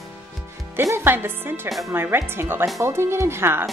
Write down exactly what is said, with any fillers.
Then I find the center of my rectangle by folding it in half